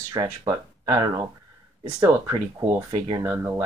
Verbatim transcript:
stretch, but I don't know. It's still a pretty cool figure nonetheless.